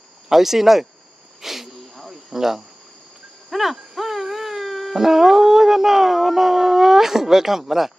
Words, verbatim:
Ai xin đây. Dạ. Mana? Mana? Mana? Welcome, mana?